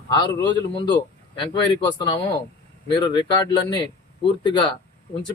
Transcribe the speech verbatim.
ఆరు రోజుల ముందు ఎంక్వైరీకి వస్తున్నాము, మీరు రికార్డులన్నీ పూర్తిగా ఉంచి